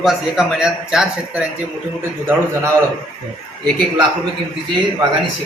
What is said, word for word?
जवळपास एका महिन्यात चार शेतकऱ्यांचे मोठे मोठे दुधाळू जनावरं एक एक लाख रुपये किमतीचे वाघाने